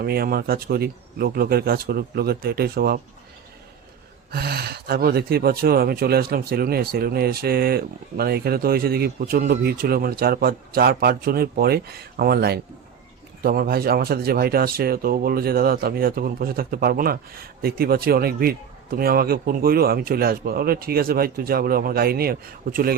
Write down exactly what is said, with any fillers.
আমি আমার কাজ করি, লোক লোকের কাজ করুক, লোকের তো এটাই স্বভাব। তারপর দেখতেই পাচ্ছ আমি চলে আসলাম সেলুনে। সেলুনে এসে মানে এখানে তো এসে দেখি প্রচণ্ড ভিড় ছিল, মানে চার পাঁচ চার পাঁচজনের পরে আমার লাইন। তো আমার ভাই আমার সাথে যে ভাইটা আসছে তো ও বললো যে দাদা আমি এতক্ষণ বসে থাকতে পারবো না, দেখতেই পাচ্ছি অনেক ভিড়, তুমি আমাকে ফোন করো আমি চলে আসবো। আমরা ঠিক আছে ভাই তুই যা, বলে আমার গাড়ি নিয়ে ও চলে